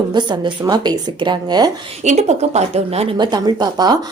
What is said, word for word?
ரொம்ப சந்தோஷமா பேசிக்கிறாங்க. இந்த பக்கம் பார்த்தோம்னா நம்ம தமிழ் பாப்பா